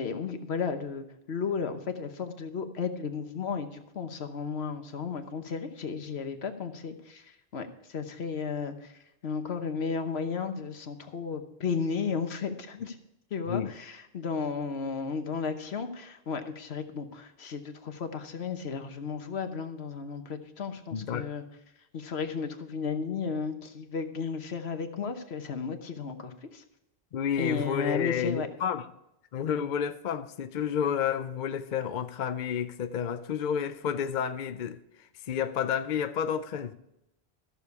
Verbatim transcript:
Et oui, voilà, le l'eau, là, en fait, la force de l'eau aide les mouvements et du coup, on s'en rend moins, on s'en rend moins compte. C'est vrai que j'y j'y avais pas pensé. Ouais, ça serait euh, encore le meilleur moyen de sans trop peiner, en fait, tu vois, Mm. dans, dans l'action. Ouais, et puis c'est vrai que bon, si c'est deux, trois fois par semaine, c'est largement jouable, hein, dans un emploi du temps. Je pense Ouais. que il faudrait que je me trouve une amie euh, qui veuille bien le faire avec moi, parce que ça me motivera encore plus. Oui, Et vous euh, mais c'est les, les ouais. femmes, vous les femmes, c'est toujours, euh, vous voulez faire entre amis, et cetera. Toujours, il faut des amis. de- S'il n'y a pas d'amis, il n'y a pas d'entraide.